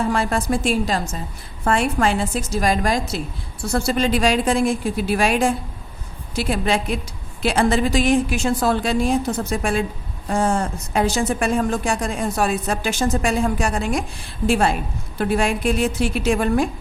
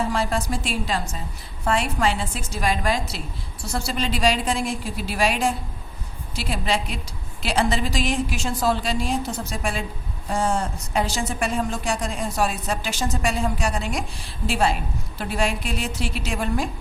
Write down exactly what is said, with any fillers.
हमारे पास में तीन टर्म्स हैं, five minus six divide by three. सो सबसे पहले डिवाइड करेंगे क्योंकि डिवाइड है, ठीक है। ब्रैकेट के अंदर भी तो ये इक्वेशन सॉल्व करनी है, तो सबसे पहले एडिशन uh, से पहले हम लोग क्या करें, सॉरी सब्ट्रैक्शन से पहले हम क्या करेंगे, डिवाइड। तो डिवाइड के लिए थ्री की टेबल में